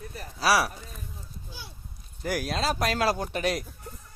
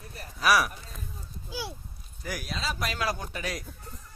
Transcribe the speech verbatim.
ஆ டேய் ஏடா பையன் மேல போட்ட டேய்